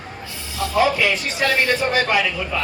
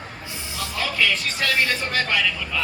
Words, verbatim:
Okay, she's telling me that's all right, bye then, goodbye.